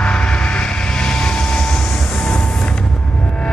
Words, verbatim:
(no speech)